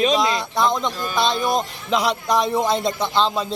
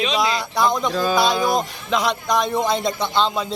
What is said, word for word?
Diba? Nauna po tayo, lahat tayo ay nagkakama